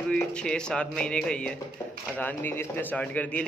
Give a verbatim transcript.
छः सात महीने का ही है। अजान भी इसने स्टार्ट कर दी।